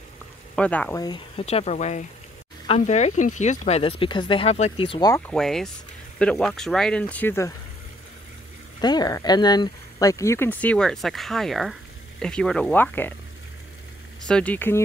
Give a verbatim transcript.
or that way, whichever way. I'm very confused by this because they have like these walkways, but it walks right into the there, and then like you can see where it's like higher if you were to walk it. So do you, can you